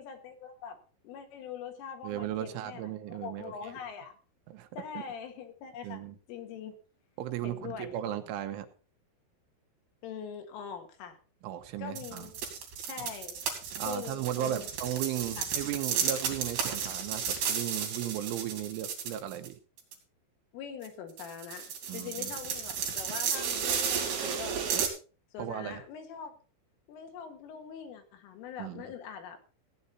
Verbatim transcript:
สเต็กแล้วแบบไม่ได้รู้รสชาติเพเอราะอไม่มันรู้รสเค็มชาติแน่ก็น่ะไม่เออบอกไม่โอเคร้องไห้อ่ะใช่ใช่อืค่ะจมริงปกติๆคุณเห็นด้วยคุณกิฟต์ออกกำลังกายไหมฮะอืมออกค่ะออกใช่ไหมก็มีอ่าใช่อ่าวิ่งถ้าสมมติว่าแบบต้องวิ่งให้ค่ะวิ่งเลือกวิ่งในสวนสาธารณะกับวิ่งวิ่งบนลู่วิ่งนี้เลือกเลือกอะไรดีวิ่งในสวนสาธารณะจริงๆไม่ชอบวิ่งหรอกแต่ว่าถ้ามีลู่วิ่งจริงๆก็สเพวนราะสาว่าธารอะไรณะไม่ชอบไม่ชอบลู่วิ่งอะค่ะมันแบบมันอึดอัดอะ